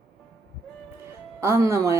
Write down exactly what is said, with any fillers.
Anlamaya